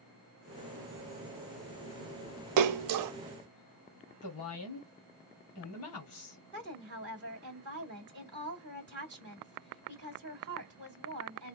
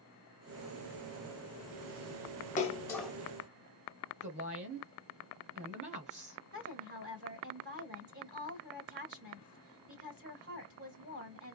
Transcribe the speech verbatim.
The lion and the mouse. Helen, however, am violent in all her attachments, because her heart was warm and